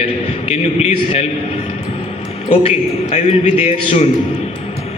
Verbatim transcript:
Can you please help? Okay, I will be there soon.